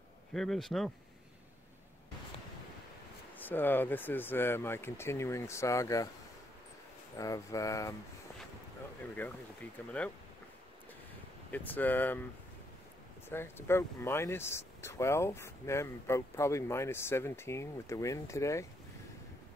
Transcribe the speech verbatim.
Fair bit of snow. So this is uh, my continuing saga of, um, oh here we go, here's a bee coming out. It's, um, it's, it's about minus twelve, now I'm about probably minus seventeen with the wind today.